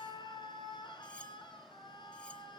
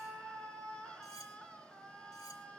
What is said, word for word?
(no speech)